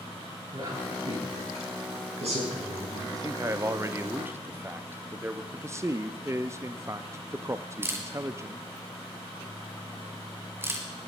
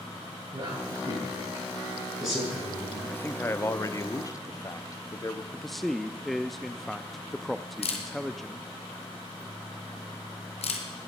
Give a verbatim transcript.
No. I think I have already alluded to the fact that what we perceive is, in fact, the property of intelligence.